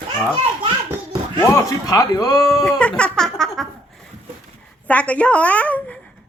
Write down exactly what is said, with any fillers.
爬，我要去爬牛。撒个药啊！